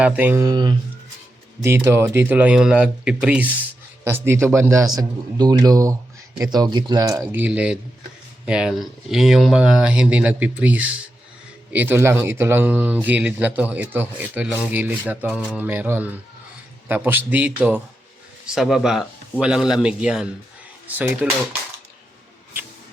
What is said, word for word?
ating dito, dito lang yung nagpipris. Tapos dito banda sa dulo, ito gitna, gilid. Yan, yun yung mga hindi nagpipris. Ito lang, ito lang gilid na to. Ito, ito lang gilid na to ang meron. Tapos dito, sa baba, walang lamig yan. So ito lang,